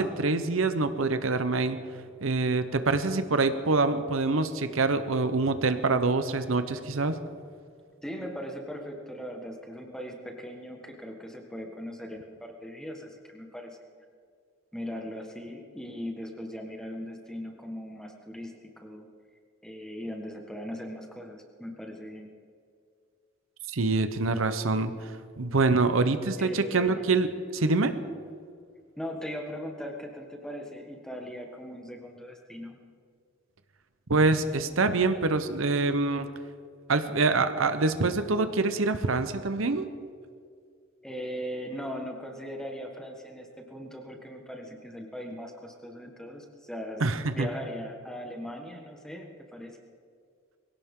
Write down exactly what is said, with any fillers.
tres días no podría quedarme ahí. Eh, ¿te parece si por ahí podam- podemos chequear eh, un hotel para dos, tres noches quizás? Sí, me parece perfecto. La verdad es que es un país pequeño que creo que se puede conocer en un par de días, así que me parece mirarlo así y después ya mirar un destino como más turístico eh, y donde se puedan hacer más cosas. Me parece bien. Sí, eh, tienes razón. Bueno, ahorita estoy Eh, chequeando aquí el... ¿Sí, dime? no, te iba a preguntar qué tal te parece Italia como un segundo destino. Pues está bien, pero em, al- eh, a- a- después de todo, ¿quieres ir a Francia también? Eh, no, no consideraría Francia en este punto porque me parece que es el país más costoso de todos. Quizás viajaría a Alemania, no sé, ¿te parece?